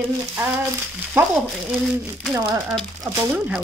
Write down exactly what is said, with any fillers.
in a bubble, in, you know, a, a, a balloon house.